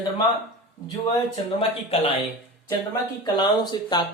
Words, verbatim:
चंद्रमा जो है चंद्रमा की कलाएं, चंद्रमा की कलाओं से